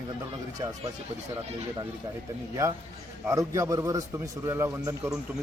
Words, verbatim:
गंधर्वनगरीच्या आसपासचे परिसरातले जे नागरिक आहेत त्यांनी या आरोग्याबरोबरच तुम्ही सूर्याला वंदन करून तुम्ही